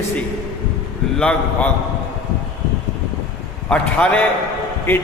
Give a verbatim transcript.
लगभग अठारह